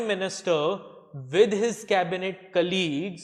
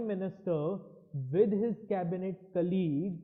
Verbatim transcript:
Minister with his cabinet colleagues